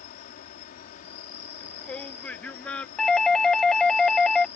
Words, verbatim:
Holy human!